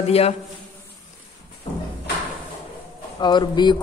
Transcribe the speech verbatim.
दिया और बी